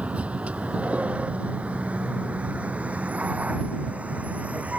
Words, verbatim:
(no speech)